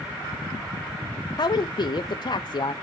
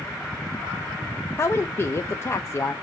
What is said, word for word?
How would it be if the taxi